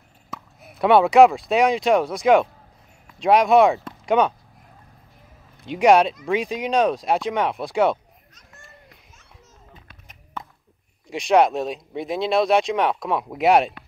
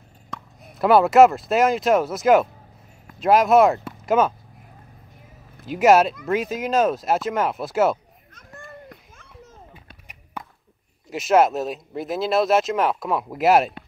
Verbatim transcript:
Come on, recover. Stay on your toes. Let's go. Drive hard. Come on. You got it. Breathe through your nose, out your mouth. Let's go. Good shot, Lily. Breathe in your nose, out your mouth. Come on, we got it.